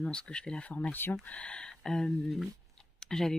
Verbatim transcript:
annonce que je fais la formation. Euh, J'avais